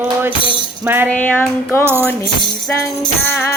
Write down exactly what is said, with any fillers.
મારે અંકોની સંખ્યા